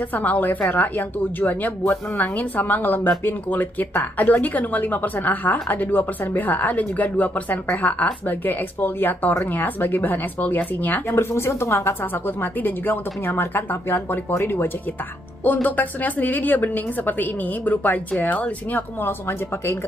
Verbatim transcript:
sama aloe vera yang tujuannya buat nenangin sama ngelembapin kulit kita. Ada lagi kandungan lima persen A H, ada dua persen B H A dan juga dua persen P H A sebagai eksfoliatornya, sebagai bahan eksfoliasinya yang berfungsi untuk mengangkat sel-sel kulit mati dan juga untuk menyamarkan tampilan pori-pori di wajah kita. Untuk teksturnya sendiri dia bening seperti ini berupa gel. Di sini aku mau langsung aja pakein ke